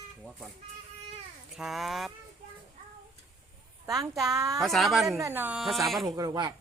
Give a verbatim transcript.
หัวก่อนครับตั้งจ้าภาษาบ้านภาษาบ้านผมก็เรียกว่า